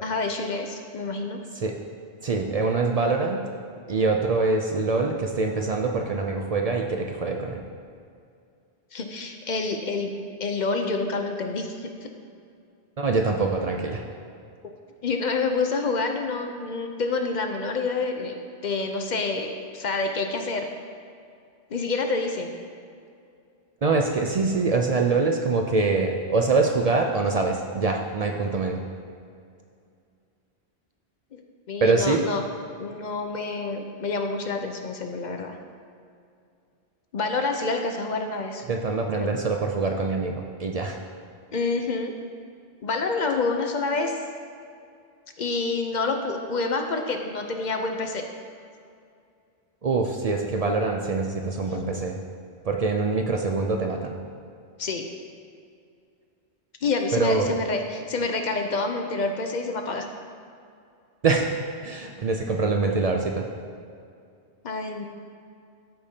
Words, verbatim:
Ajá, de shooters, me imagino. Sí, sí, eh, uno es Valorant y otro es LOL, que estoy empezando porque un amigo juega y quiere que juegue con él. El, el, el LOL yo nunca lo entendí. No, yo tampoco, tranquila. Y una vez me puse a jugar y no, no tengo ni la menor idea de, de, no sé, o sea, de qué hay que hacer. Ni siquiera te dice. No, es que sí, sí, o sea, LOL es como que o sabes jugar o no sabes, ya, no hay punto medio. Y Pero no, sí, no, no me, me llamó mucho la atención ese, la verdad. Valora si lo alcanzas a jugar una vez. intentando aprender Pero. solo por jugar con mi amigo y ya. Ujú. Valorant lo jugué una sola vez y no lo pu- jugué más porque no tenía buen P C. Uf, sí, es que Valorant sí necesitas un buen P C, porque en un microsegundo te matan. Sí. Y a mí se me, se me, Pero re- se me recalentó mi anterior P C y se me apaga. tienes que comprarle un ventiladorcito. Ay,